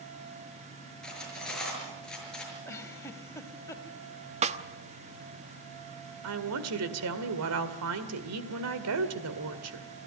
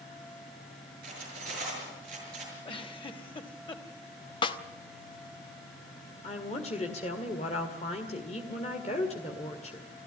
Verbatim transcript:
I want you to tell me what I'll find to eat when I go to the orchard.